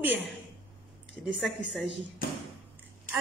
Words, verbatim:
Bien, c'est de ça qu'il s'agit.